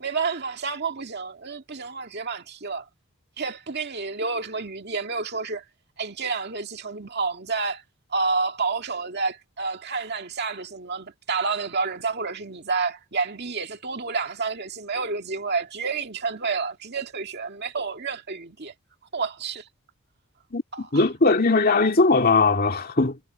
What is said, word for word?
没办法，下坡不行，嗯，不行的话直接把你踢了，也不给你留有什么余地，也没有说是，哎，你这两个学期成绩不好，我们再呃保守的再呃看一下你下个学期能不能达到那个标准，再或者是你再延毕，再多读两个三个学期，没有这个机会，直接给你劝退了，直接退学，没有任何余地。我去，你这破地方压力这么大呢？